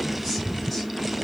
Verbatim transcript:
(no speech)